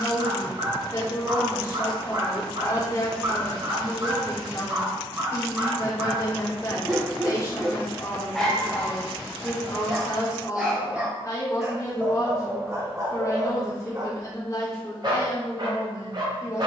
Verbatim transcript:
Mostly, petrol and shop cars, all their cars move with the speed whether they have friends, stations, or vehicles with ourselves also. I was near the water, for I know the tip will end up like true. I am a woman. He was